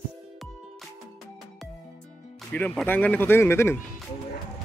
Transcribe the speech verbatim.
ඊළඟ පටන් ගන්න කොතනින්ද මෙතනින්ද?